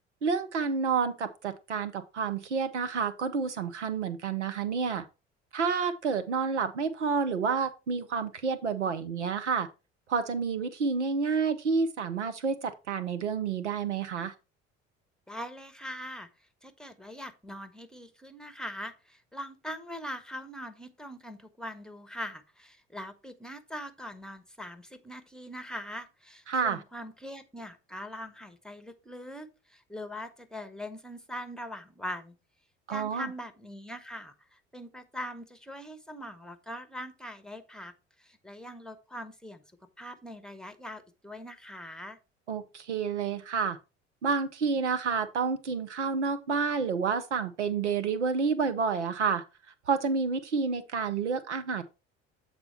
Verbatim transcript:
เรื่องการนอนกับจัดการกับความเครียดนะคะก็ดูสำคัญเหมือนกันนะคะเนี่ยถ้าเกิดนอนหลับไม่พอหรือว่ามีความเครียดบ่อยๆอย่างเงี้ยค่ะพอจะมีวิธีง่ายๆที่สามารถช่วยจัดการในเรื่องนี้ได้ไหมคะได้เลยค่ะ ถ้าเกิดว่าอยากนอนให้ดีขึ้นนะคะ ลองตั้งเวลาเข้านอนให้ตรงกันทุกวันดูค่ะ แล้วปิดหน้าจอก่อนนอนสามสิบนาทีนะคะ ค่ะส่วนความเครียดเนี่ยก็ลองหายใจลึกๆ หรือว่าจะเดินเล่นสั้นๆระหว่างวัน อ๋อการทำแบบนี้อะค่ะ เป็นประจำจะช่วยให้สมองแล้วก็ร่างกายได้พัก และยังลดความเสี่ยงสุขภาพในระยะยาวอีกด้วยนะคะ โอเคเลยค่ะบางทีนะคะต้องกินข้าวนอกบ้านหรือว่าสั่งเป็นเดลิเวอรีบ่อยๆอะค่ะพอจะมีวิธีในการเลือกอาหาร